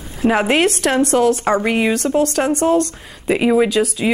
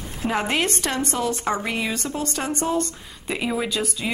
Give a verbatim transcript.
Now these stencils are reusable stencils that you would just use